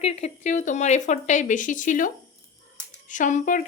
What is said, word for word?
সম্পর্কের ক্ষেত্রেও তোমার এফর্টটাই বেশি ছিল। সম্পর্ক